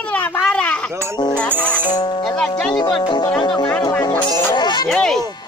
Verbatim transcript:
வார எல்லாம் ஜல்லி போட்டு போறாங்க மாறு வாங்க. ஏய்